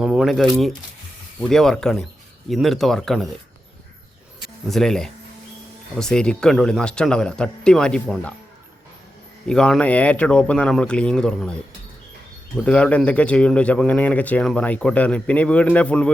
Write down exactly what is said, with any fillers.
നോമ്പ് പണി കഴിഞ്ഞ് പുതിയ വർക്കാണ്, ഇന്നെടുത്ത വർക്കാണിത്, മനസ്സിലായില്ലേ? അപ്പോൾ ശരിക്കും ഉണ്ടോളി, നഷ്ടം ഉണ്ടാവില്ല, തട്ടി മാറ്റി പോകണ്ട. ഈ കാണുന്ന ഏറ്റവും ടോപ്പ് എന്നാണ് നമ്മൾ ക്ലീനിങ് തുടങ്ങുന്നത്. വീട്ടുകാരോട് എന്തൊക്കെ ചെയ്യുന്നുണ്ട് ചോദിച്ചാൽ അപ്പോൾ ഇങ്ങനെ ഇങ്ങനെയൊക്കെ ചെയ്യണം പറഞ്ഞാൽ ആയിക്കോട്ടെ പറഞ്ഞു. പിന്നെ ഈ വീടിൻ്റെ ഫുൾ